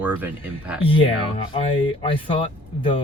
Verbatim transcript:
more of an impact. Yeah, you know? I I thought the